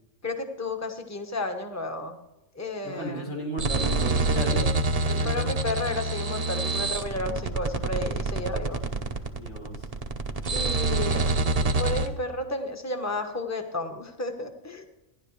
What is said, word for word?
Creo que tuvo casi quince años luego. Los Eh, animales son inmortales, literalmente. pero mi perro era así inmortal, y le atropellaron cinco veces por ahí y seguía vivo. Dios. Y bueno, mi perro ten- se llamaba Juguetón.